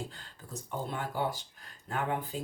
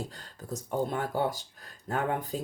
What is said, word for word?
because, oh my gosh, now I'm thinking